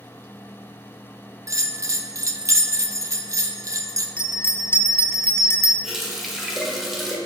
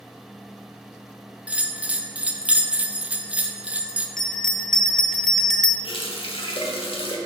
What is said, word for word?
(no speech)